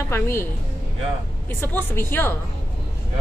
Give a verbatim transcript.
For me. Yeah. It's supposed to be here.